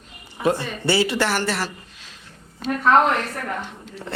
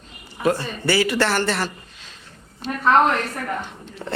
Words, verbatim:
দেখি একটু দেখান দেখান খাওয়া হয়েছে